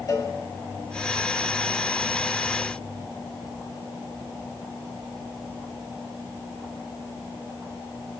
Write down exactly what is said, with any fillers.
(no speech)